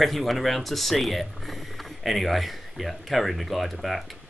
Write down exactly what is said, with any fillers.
anyone around to see it. Anyway, yeah, carrying the glider back.